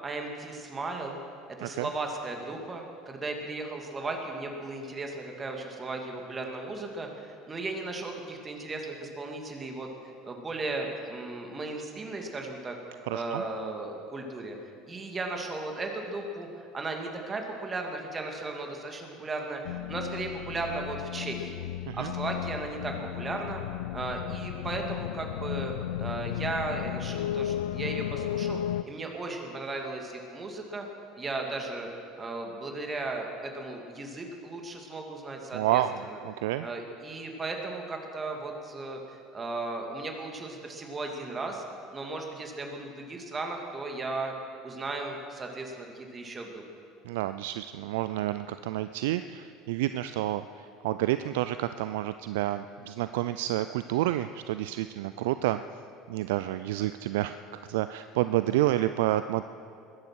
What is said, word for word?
ай эм ти Smile- это Окей. словацкая группа. Когда я переехал в Словакию, мне было интересно, какая вообще в Словакии популярна музыка, но я не нашел каких-то интересных исполнителей вот, э, более, м, мейнстримной, скажем так, Хорошо. э, культуре. И я нашел вот эту группу. Она не такая популярная, хотя она всё равно достаточно популярная, но она скорее популярна вот в Чехии, а в Мгм. Словакии она не так популярна. А, и поэтому как бы, э, я решил то, чт я её послушал, и мне очень понравилась их музыка. Я даже, э, благодаря этому язык лучше смог узнать, Вау, соответственно. окей. Э, и поэтому как-то вот, э, а, у меня получилось это всего один раз, но, может быть, если я буду в других странах, то я узнаю, соответственно, какие-то ещё группы. Да, действительно, можно, наверно, как-то найти. И видно, что алгоритм тоже как-то может тебя знакомить с культурой, что действительно круто. И даже язык тебя как-то подбодрил или подмо